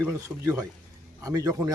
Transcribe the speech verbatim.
বিভিন্ন সবজি হয়। আমি যখন